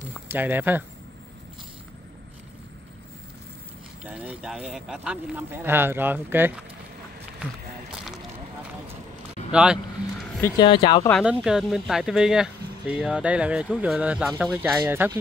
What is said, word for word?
Chài đẹp ha. Chài này chài cả tám trên năm phẻ đây. À, rồi ok. Rồi, khi chào các bạn đến kênh Minh Tài ti vi nha. Thì đây là chú vừa làm xong cái chài sáu ki lô gam